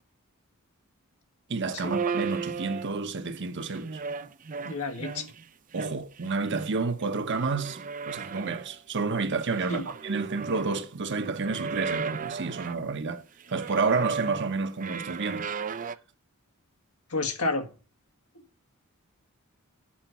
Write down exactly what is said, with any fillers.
Y las camas valen ochocientos, setecientos euros. La leche. Ojo, una habitación, cuatro camas, pues es números. Solo una habitación y a lo mejor en el centro dos, dos habitaciones o tres. Entonces sí, es una barbaridad. Entonces por ahora no sé más o menos cómo lo estás viendo. Pues caro.